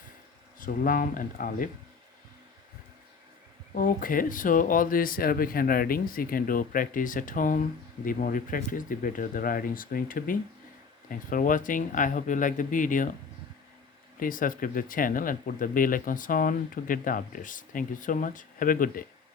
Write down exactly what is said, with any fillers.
So lam and alif. Okay, so all these Arabic handwritings you can do practice at home. The more you practice, the better the writing is going to be. Thanks for watching. I hope you like the video. Please subscribe the channel and put the bell icons on to get the updates. Thank you so much. Have a good day.